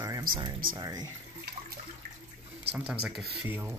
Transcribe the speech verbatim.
Sorry, I'm sorry, I'm sorry. Sometimes I could feel